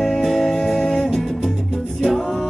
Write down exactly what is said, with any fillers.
canción.